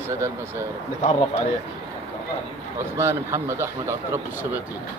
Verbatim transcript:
سيد المساء. نتعرف عليك. عثمان محمد أحمد عبد رب السباتي.